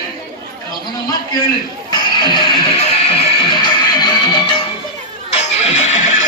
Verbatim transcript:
கவனமா கேளு.